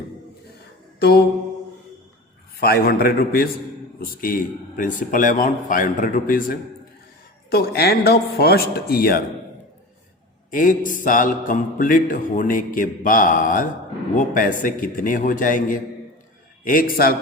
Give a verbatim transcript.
तो five hundred rupees उसकी principal amount five hundred rupees है। तो एंड ऑफ फर्स्ट ईयर, एक साल कंप्लीट होने के बाद वो पैसे कितने हो जाएंगे? एक साल